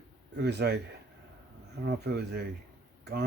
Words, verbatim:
it was a, I don't know if it was a